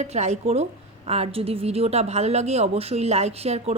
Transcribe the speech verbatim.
Try করো। আর যদি ভিডিওটা ভালো লাগে অবশ্যই লাইক শেয়ার করো।